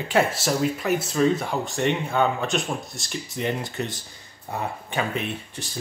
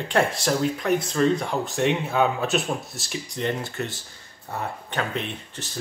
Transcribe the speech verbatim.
Okay, so we've played through the whole thing. Um, I just wanted to skip to the end because uh, it can be just a